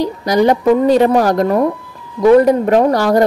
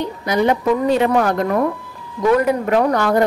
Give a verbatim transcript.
நல்லா பொன்னிறமா ஆகணும். Golden brown ஆகிற